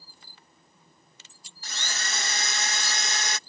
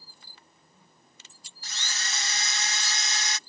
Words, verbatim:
(no speech)